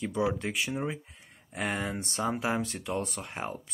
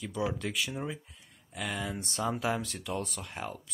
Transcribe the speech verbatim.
keyboard dictionary, and sometimes it also helps.